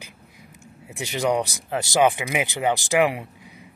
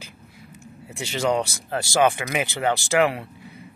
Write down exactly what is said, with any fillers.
if this was all a softer mix without stone,